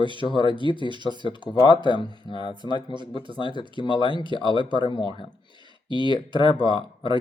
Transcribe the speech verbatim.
Ось чого радіти і що святкувати. Це навіть можуть бути, знаєте, такі маленькі, але перемоги. І треба радіти.